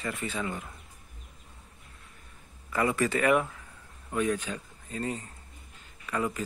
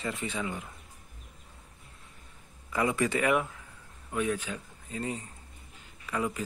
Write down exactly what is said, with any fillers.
servisan lur. Kalau B T L, oh ya Jak, ini kalau B